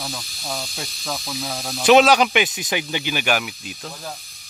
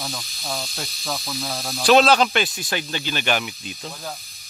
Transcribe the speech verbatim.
ano, uh, pest na ako na ranote. So wala kang pesticide na ginagamit dito? Wala.